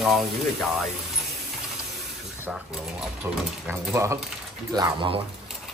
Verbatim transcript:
Ngon dữ vậy trời. Xuất sắc luôn, ốc hương ăn quá. Biết làm không á?